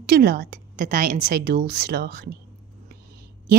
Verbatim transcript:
toelaat dat hy in sy doel slaag nie.